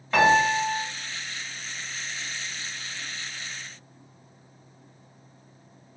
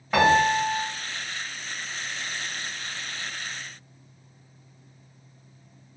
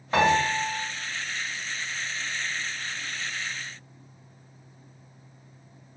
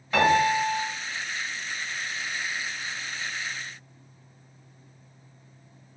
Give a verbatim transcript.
(no speech)